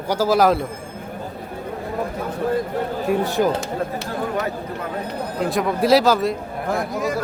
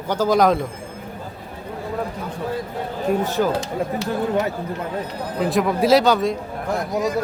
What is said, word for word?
কত বলা হলো? তিনশো তিনশো দিলেই পাবে।